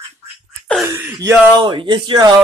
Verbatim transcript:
Yo, it's your host.